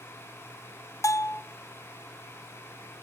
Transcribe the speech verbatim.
(no speech)